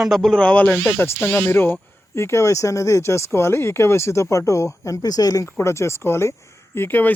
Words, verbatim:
డబ్బులు రావాలంటే ఖచ్చితంగా మీరు ఈకేవైసీ అనేది చేసుకోవాలి. ఈకేవైసీతో పాటు ఎన్పిసిఐ లింక్ కూడా చేసుకోవాలి. ఈకేవైసీ